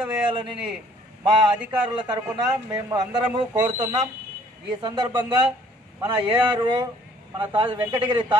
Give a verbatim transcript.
వేయాలని మా అధికారుల తరపున మేము అందరము కోరుతున్నాం। ఈ సందర్భంగా మన ఏఆర్ఓ మన వెంకటగిరి